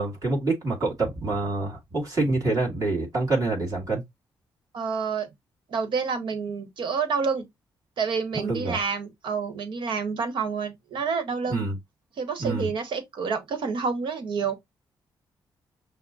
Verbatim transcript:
cái mục đích mà cậu tập mà boxing như thế là để tăng cân hay là để giảm cân? Ờ, đầu tiên là mình chữa đau lưng, tại vì Đau mình đi lưng à? làm ờ, mình đi làm văn phòng mà nó rất là đau lưng. Ừm, Khi boxing thì ừm, nó sẽ cử động cái phần hông rất là nhiều.